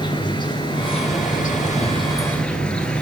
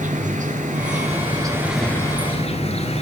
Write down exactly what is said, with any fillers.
(no speech)